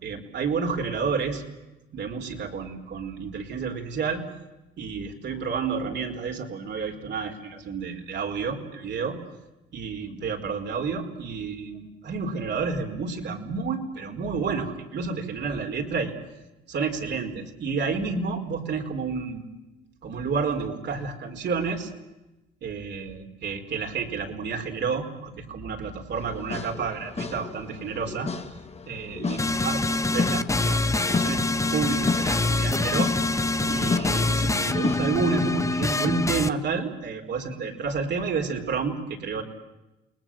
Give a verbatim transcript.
Eh, hay buenos generadores de música con, con inteligencia artificial y estoy probando herramientas de esas porque no había visto nada de generación de, de audio, de video, y, de, perdón, de audio, y hay unos generadores de música muy, pero muy buenos, que incluso te generan la letra y son excelentes. Y ahí mismo vos tenés como un, como un lugar donde buscás las canciones eh, que, que, la, que la comunidad generó, porque es como una plataforma con una capa gratuita bastante generosa. Eh, y públicas y te gusta alguna, como tienes un tema tal, eh, podés entras al tema y ves el prompt que creó